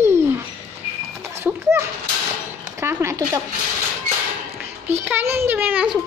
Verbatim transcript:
Suka. Kakak nak tutup. Di kanan dia memang suka.